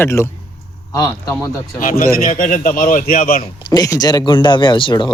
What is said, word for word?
આટલું હા તમો દક્ષ તમારો અહીંથી આવવાનું જરા ગુંડા આવે આવશોડો